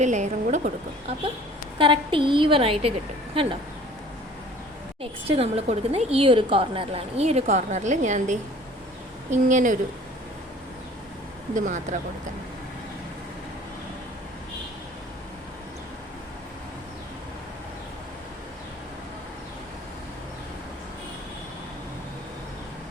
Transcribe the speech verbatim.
ലെയറും കൂടെ കൊടുക്കും. അപ്പോൾ കറക്റ്റ് ഈവനായിട്ട് കിട്ടും. കണ്ടോ? നെക്സ്റ്റ് നമ്മൾ കൊടുക്കുന്നത് ഈ ഒരു കോർണറിലാണ്. ഈ ഒരു കോർണറിൽ ഞാൻ എന്ത് ഇങ്ങനൊരു ഇത് മാത്രം കൊടുക്കാം.